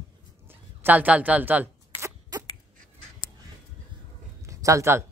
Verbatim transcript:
चल चल चल चल चल चल